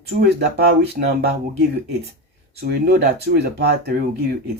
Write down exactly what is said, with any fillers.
two raised to the power which number will give you eight? So we know that two raised to the power three will give you eight.